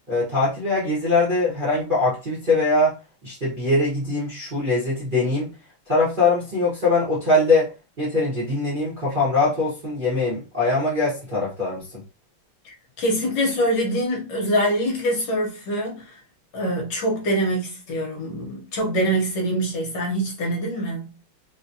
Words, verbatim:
Eee, tatil veya gezilerde herhangi bir aktivite veya, işte, bir yere gideyim, şu lezzeti deneyeyim taraftarı mısın? Yoksa ben otelde yeterince dinleneyim, kafam rahat olsun, yemeğim ayağıma gelsin taraftarı mısın? Kesinlikle söylediğin, özellikle sörfü, eee, çok denemek istiyorum. Çok denemek istediğim bir şey. Sen hiç denedin mi?